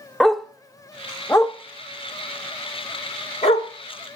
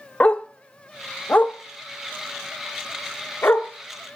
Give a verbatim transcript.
(no speech)